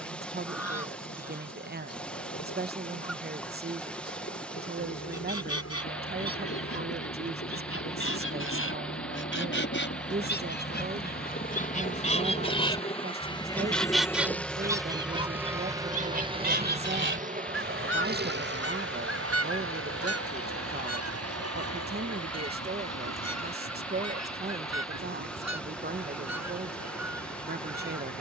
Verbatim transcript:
It's heavy for beginning to end, especially when compared to Caesar's, until it is remembered that the entire public career of Jesus encompasses space long enough to live. This is extraordinary, and rather than ask the question casually, I infer that it is as directly related to what he said. Christ was a novel, loaded with objectives to follow, but pretending to be historical, it must square its claim to the facts and be branded as a forgery. Martin Trailer